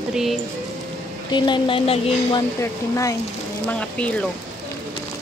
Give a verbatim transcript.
three ninety-nine naging one thirty-nine. May mga pilo.